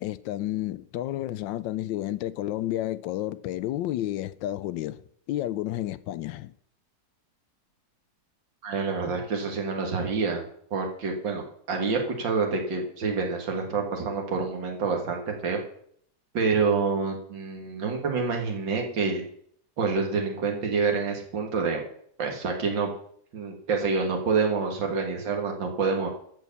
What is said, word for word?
Están, todos los venezolanos están distribuidos entre Colombia, Ecuador, Perú y Estados Unidos. Y algunos en España. Ay, la verdad es que eso sí no lo sabía, porque, bueno, había escuchado de que sí, Venezuela estaba pasando por un momento bastante feo, pero mm, nunca me imaginé que pues los delincuentes llegaran a ese punto de, pues aquí no, mm, qué sé yo, no podemos organizarnos, no podemos